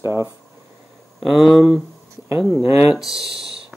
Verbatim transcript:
stuff. Um, other than that,